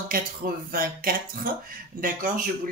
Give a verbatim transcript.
quatre-vingt-quatre, d'accord, je vous